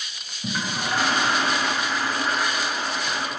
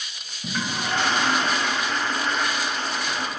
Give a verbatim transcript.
(no speech)